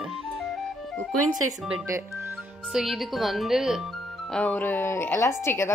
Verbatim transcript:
Queen size bed. So இதுக்கு வந்து ஒரு எலாஸ்டிக்